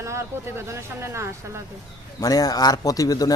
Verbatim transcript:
আমার প্রতিবেদনের সামনে না আসা লাগে মানে আর প্রতিবেদনে